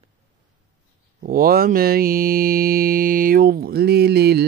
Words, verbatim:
ومن يضلل